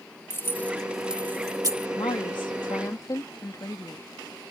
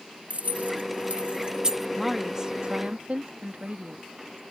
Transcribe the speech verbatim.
Marius, triumphant and radiant.